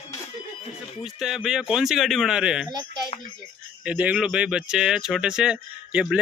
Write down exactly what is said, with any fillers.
इसे पूछते हैं भैया कौन सी गाड़ी बना रहे हैं। ये देख लो भाई बच्चे हैं छोटे से, ये ब्लैक